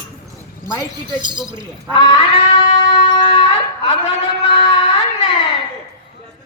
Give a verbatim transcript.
Mic கிட்ட வச்சு கூப்பிடுறீங்க.